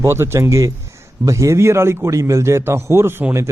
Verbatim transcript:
ਬਹੁਤ ਚੰਗੇ ਬਿਹੇਵੀਅਰ ਵਾਲੀ ਕੁੜੀ ਮਿਲ ਜਾਏ ਤਾਂ ਹੋਰ ਸੋਨੇ ਤੇ